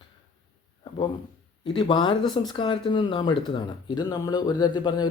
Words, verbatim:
അപ്പം ഇത് ഭാരത സംസ്കാരത്തിൽ നിന്ന് നാം എടുത്തതാണ്. ഇത് നമ്മൾ ഒരു തരത്തിൽ പറഞ്ഞ